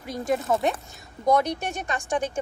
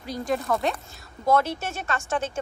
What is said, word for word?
Printed হবে। বডিতে যে কাজটা দেখতে